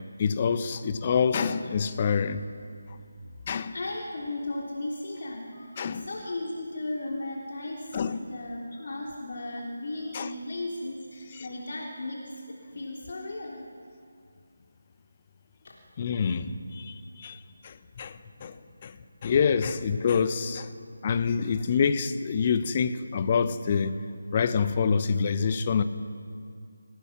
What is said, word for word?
It also it's all inspiring. I can totally see that. It's so easy to romanticize the past, but being in places like that makes it feel so real. Hmm. Yes, it does. And it makes you think about the rise and fall of civilization.